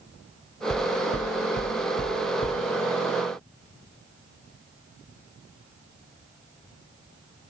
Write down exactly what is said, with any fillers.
(no speech)